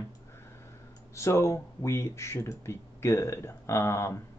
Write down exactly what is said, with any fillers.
So we should be good. Um,